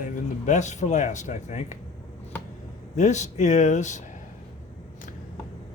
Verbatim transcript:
Even the best for last, I think. This is